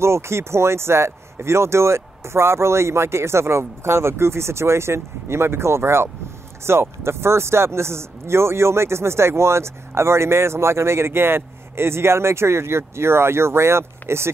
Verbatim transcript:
little key points that if you don't do it properly, you might get yourself in a kind of a goofy situation. You might be calling for help. So the first step, and this is, you'll, you'll make this mistake once. I've already made it, so I'm not going to make it again, is you got to make sure your, your, your, uh, your ramp is secure.